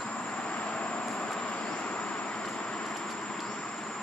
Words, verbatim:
(no speech)